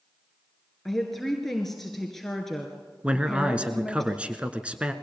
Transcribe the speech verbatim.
I had three things to take charge of: When her eyes preparing had for my recovered, she felt expanded.